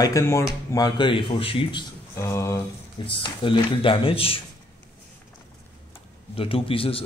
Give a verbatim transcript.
Icon marker A four sheets. Uh, it's a little damaged. The two pieces